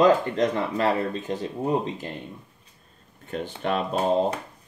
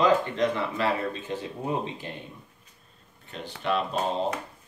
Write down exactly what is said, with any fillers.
But it does not matter because it will be game. Because die ball